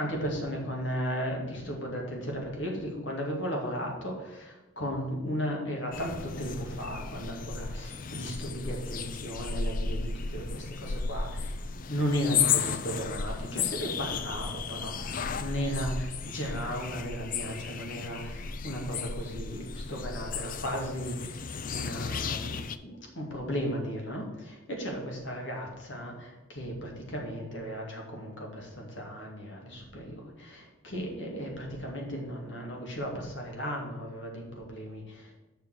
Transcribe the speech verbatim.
Anche persone con eh, disturbo d'attenzione, perché io ti dico, quando avevo lavorato con una, era tanto tempo fa, quando ancora i disturbi di attenzione, la G D, tutte queste cose qua, non erano così problematiche, se ne parlavo però, non era, c'era una vera mia, cioè non era una cosa così sdoganata, era quasi una, un problema a dirla, no? E c'era questa ragazza che praticamente aveva già comunque abbastanza anni, era alle superiori, che eh, praticamente non, non riusciva a passare l'anno, aveva dei problemi